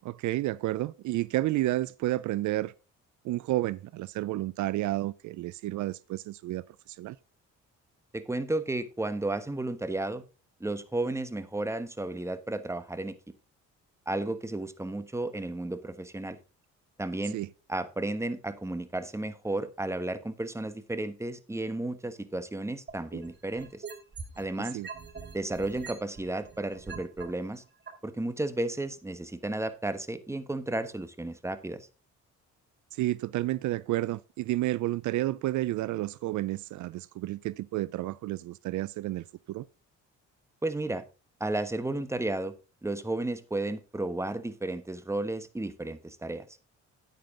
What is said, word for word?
Ok, de acuerdo. ¿Y qué habilidades puede aprender un joven al hacer voluntariado que le sirva después en su vida profesional? Te cuento que cuando hacen voluntariado, los jóvenes mejoran su habilidad para trabajar en equipo, algo que se busca mucho en el mundo profesional. También Sí, aprenden a comunicarse mejor al hablar con personas diferentes y en muchas situaciones también diferentes. te Además, sigo. desarrollan capacidad para resolver problemas porque muchas veces necesitan adaptarse y encontrar soluciones rápidas. Sí, totalmente de acuerdo. Y dime, ¿el voluntariado puede ayudar a los jóvenes a descubrir qué tipo de trabajo les gustaría hacer en el futuro? Pues mira, al hacer voluntariado, los jóvenes pueden probar diferentes roles y diferentes tareas.